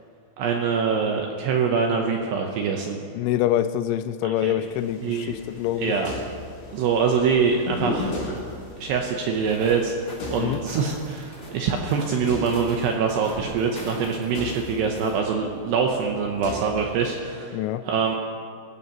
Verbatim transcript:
eine Carolina Reaper gegessen? Nee, da war ich tatsächlich nicht dabei, okay. Aber ich kenne die, die Geschichte, glaube ich. Ja, so, also die einfach schärfste Chili der Welt und ich habe fünfzehn Minuten mein Mund mit kaltem Wasser aufgespült, nachdem ich ein Ministück gegessen habe, also laufend im Wasser wirklich. Ja. Ähm,